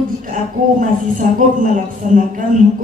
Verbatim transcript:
Jika aku masih sanggup melaksanakan hukum